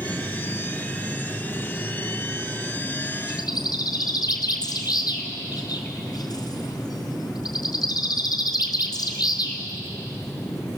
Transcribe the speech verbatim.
(no speech)